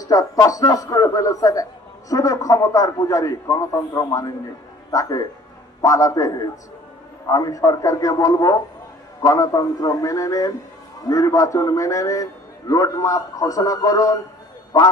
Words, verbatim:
তছনছ করে ফেলেছেন শুধু ক্ষমতার পূজারী, গণতন্ত্র মানেননি, তাকে পালাতে হয়েছে। আমি সরকারকে বলবো গণতন্ত্র মেনে নেন, নির্বাচন মেনে নেন, রোডম্যাপ ঘোষণা করুন।